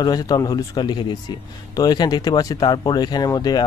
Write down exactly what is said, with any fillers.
রয়েছে তো আমরা হলুদ কালার লিখে দিয়েছি। তো এখানে দেখতে পাচ্ছি তারপর এখানের মধ্যে